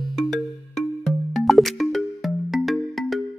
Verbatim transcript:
(no speech)